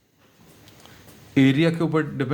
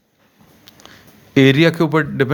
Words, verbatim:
area के ऊपर depend